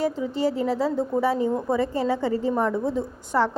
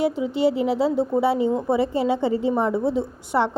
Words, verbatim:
ತೃತೀಯ ದಿನದಂದು ಕೂಡ ನೀವು ಪೊರಕೆಯನ್ನು ಖರೀದಿ ಮಾಡುವುದು ಸಾಕಷ್ಟು